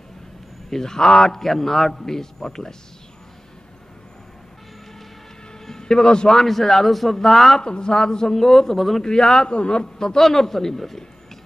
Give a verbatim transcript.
his heart cannot be spotless. Jiva Goswami says, Adho Sraddha, Tato Sadhu Sango, Tato Bhajana Kriya, Tato Nartha Nivrati.